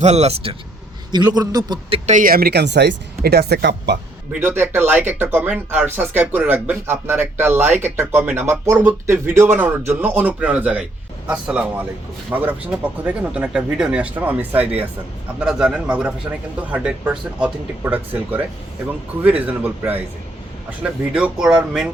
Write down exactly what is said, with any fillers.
ভাল্লাস্টের, এগুলো কিন্তু প্রত্যেকটাই আমেরিকান সাইজ। এটা আছে কাপ্পা। ভিডিওতে একটা লাইক, একটা কমেন্ট আর সাবস্ক্রাইব করে রাখবেন। আপনার একটা লাইক, একটা কমেন্ট আমার পরবর্তীতে ভিডিও বানানোর জন্য অনুপ্রেরণা জাগায়। আসসালামু আলাইকুম, মাগুরা ফ্যাশনের পক্ষ থেকে নতুন একটা ভিডিও নিয়ে আসলাম। আমি সাইদি হাসান। আপনারা জানেন মাগুরা ফ্যাশনে কিন্তু hundred percent authentic product sell করে এবং খুবই রিজনেবল প্রাইসে। আসলে ভিডিও করার মেন